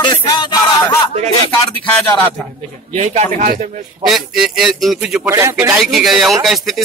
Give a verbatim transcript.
ये कार्ड दिखाया जा रहा था, यही कार्ड दिखाया था। इनकी जो पिटाई की गई है उनका स्थिति